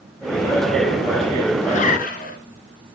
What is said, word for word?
(no speech)